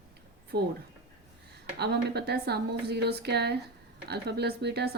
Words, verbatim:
Four. अब हमें पता है सम ऑफ जीरोस क्या है, अल्फा प्लस बीटा